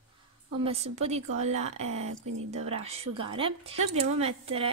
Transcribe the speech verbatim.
ho messo un po' di colla e quindi dovrà asciugare. Dobbiamo mettere